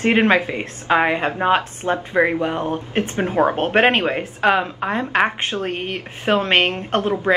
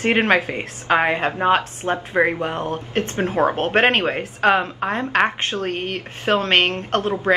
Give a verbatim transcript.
See it in my face. I have not slept very well. It's been horrible. But anyways, um, I'm actually filming a little brand